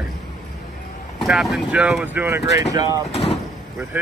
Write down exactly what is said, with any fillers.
Captain Joe was doing a great job with his